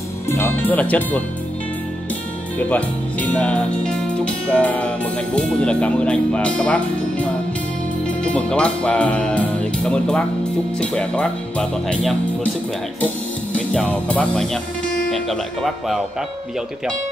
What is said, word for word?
Đó, rất là chất luôn, tuyệt vời. Xin uh, chúc uh, mừng anh Vũ cũng như là cảm ơn anh và các bác, cũng uh, chúc mừng các bác và cảm ơn các bác, chúc sức khỏe các bác và toàn thể anh em luôn sức khỏe hạnh phúc. Mến chào các bác và anh em, hẹn gặp lại các bác vào các video tiếp theo.